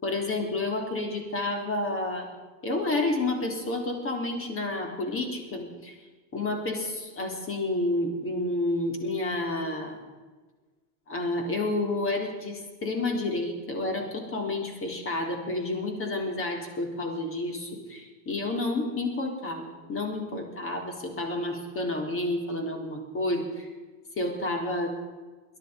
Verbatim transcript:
Por exemplo, eu acreditava eu era uma pessoa totalmente na política, uma pesso assim, hum, minha ah, eu era de extrema direita, eu era totalmente fechada, perdi muitas amizades por causa disso, e eu não me importava, não me importava se eu estava machucando alguém, falando alguma coisa, se eu estava